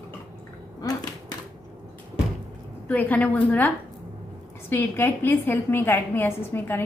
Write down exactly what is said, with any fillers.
তো এখানে বন্ধুরা spirit guide please help me guide me assist me